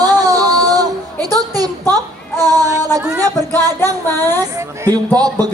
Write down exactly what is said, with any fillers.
Oh, itu tim pop uh, lagunya Bergadang, Mas. Tim pop